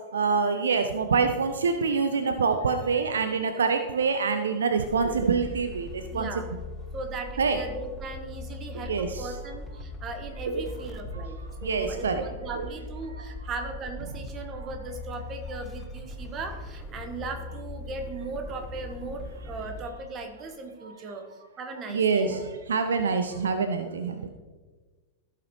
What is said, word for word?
Uh, yes, mobile phones should be used in a proper way and in a correct way and in a responsibility way. Yeah, Responsible. so that it can, it Correct. can easily help a Yes. person uh, in every field of life. So Yes, it was correct. lovely to have a conversation over this topic uh, with you, Shiva, and love to get more topic, more uh, topic like this in future. Have a nice day. Yes. Have a nice, have a nice day.